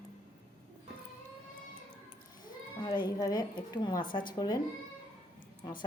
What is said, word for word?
আর এইভাবে একটু মাসাজ করবেন।